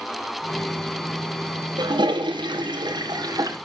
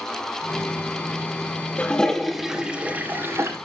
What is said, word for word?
(no speech)